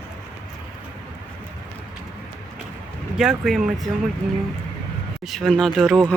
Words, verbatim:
Дякуємо цьому дню. Ось вона дорога.